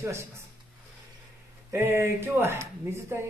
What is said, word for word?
はします。えー、今日は水谷